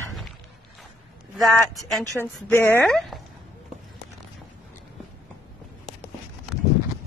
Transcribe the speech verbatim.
that entrance there.